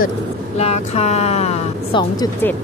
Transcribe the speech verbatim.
ราคา สองจุดเจ็ด